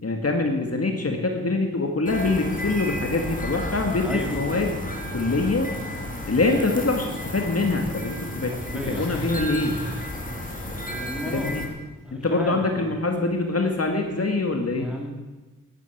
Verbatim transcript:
يعني تعمل ميزانيه شركات والدنيا دي بتبقى كلها بالاكسل وبالحاجات دي، فالواحد فعلا بيدرس مواد كليه اللي هي انت بتطلع مش هتستفاد منها، بتقونا بيها ليه؟ انت برضه عندك المحاسبه دي بتغلس عليك زي ولا ايه؟